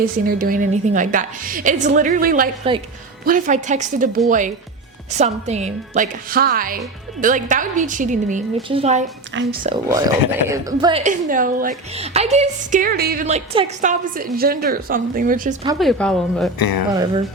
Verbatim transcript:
kissing or doing anything like that. It's literally like, like, what if I texted a boy something like hi, like that would be cheating to me, which is why I'm so loyal, babe. But no, like I get scared to even like text opposite gender or something, which is probably a problem, but yeah. Whatever.